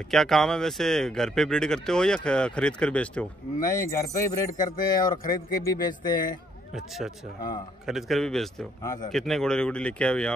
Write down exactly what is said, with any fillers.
क्या काम है वैसे, घर पे ब्रीड करते हो या खरीद कर बेचते हो? नहीं, घर पे ही ब्रीड करते हैं और खरीद के भी बेचते हैं। अच्छा अच्छा, हाँ, खरीद कर भी बेचते हो? हाँ सर। कितने घोड़े घोड़े लेके आए यहाँ?